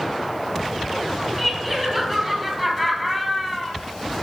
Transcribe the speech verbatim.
(no speech)